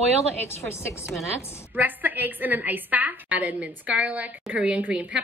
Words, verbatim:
Boil the eggs for six minutes. Rest the eggs in an ice bath. Added minced garlic, Korean green pepper,